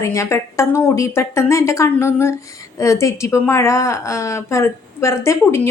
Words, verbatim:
ഞാൻ പെട്ടെന്ന് ഓടി, പെട്ടെന്ന് എൻ്റെ കണ്ണൊന്ന് തെറ്റിപ്പോൾ മഴ വെറുതെ പൊടിഞ്ഞു